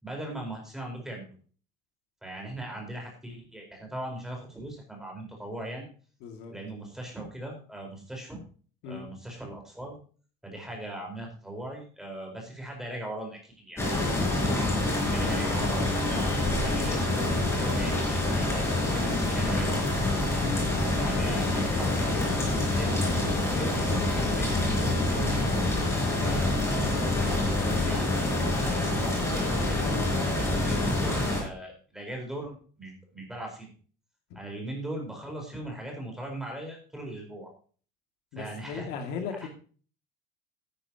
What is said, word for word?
بدل ما المهندسين عندكم يعملوه. فيعني احنا عندنا حاجتين، يعني احنا طبعا مش هناخد فلوس، احنا عاملين تطوع يعني، بالظبط. لانه مستشفى وكده، آه، مستشفى، آه، مم. مستشفى للاطفال. فدي حاجه عاملينها تطوعي، آه، بس في حد هيراجع ورانا اكيد يعني. مين اللي هيراجع ورانا؟ آه، السنه دي تاني السنه اللي فاتت كان هيراجع ورانا. فدي حاجه حاجه كويسه يعني. لان مشكله الطوارئ في البيت انه آه، يعني ال- الاجازه دول مش مش بلعب فيهم. انا اليومين دول بخلص فيهم الحاجات المتراكمه عليا طول الاسبوع. بس فيعني هل أهلك